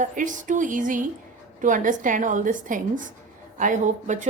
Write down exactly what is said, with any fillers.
It's too easy to understand all these things. I hope बच्चों